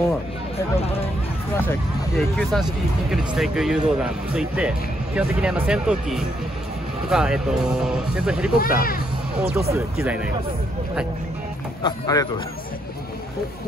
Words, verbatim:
えっと、これにつきましては、えー、きゅうさん式近距離地対空誘導弾といって、基本的にあの戦闘機とか、えっと、戦闘ヘリコプターを落とす機材になります。はい。あ、ありがとうございます。